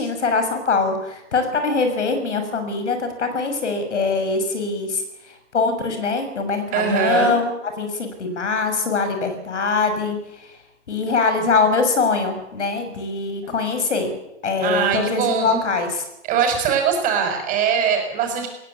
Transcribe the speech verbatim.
no Será São Paulo, tanto para me rever minha família, tanto para conhecer é, esses pontos, né, do Mercadão, uhum. a vinte e cinco de março, a Liberdade, e realizar o meu sonho, né, de conhecer é, Ai, todos esses locais. Eu acho que você vai gostar, é bastante